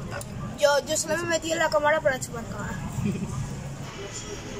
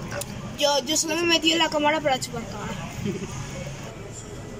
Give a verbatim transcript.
Yo, yo solo me metí en la cámara para chupar cámara.